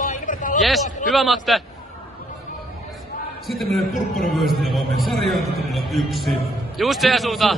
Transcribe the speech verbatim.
Jes, hyvä Matte. Sitten menee purppuravyöstä avoimen sarjaan, tulla yksi. Just se suuntaan.